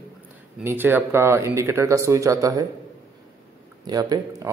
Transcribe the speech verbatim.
नीचे आपका इंडिकेटर का स्विच आता है यहाँ पे।